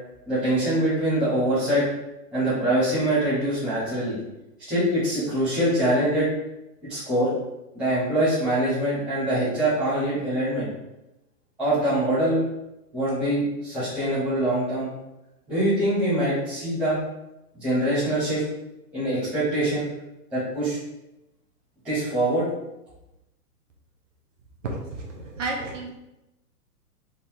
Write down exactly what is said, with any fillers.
The tension between the oversight and the privacy might reduce naturally. Still, it's a crucial challenge at its core. The employees management and the H R all need alignment, or the model won't be sustainable long term. Do you think we might see the generational shift in expectation that push this forward? I think